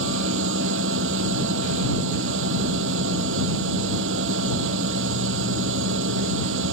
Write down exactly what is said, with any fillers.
(no speech)